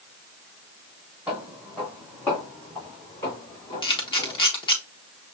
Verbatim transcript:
(no speech)